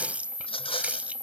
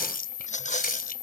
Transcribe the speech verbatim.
(no speech)